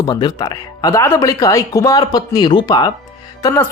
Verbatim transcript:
ಬಂದಿರ್ತಾರೆ. ಅದಾದ ಬಳಿಕ ಈ ಕುಮಾರ್ ಪತ್ನಿ ರೂಪಾ ತನ್ನ